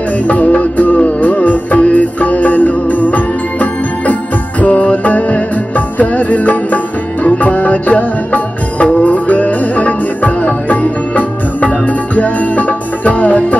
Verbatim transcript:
हो गए ताई, हम लम जा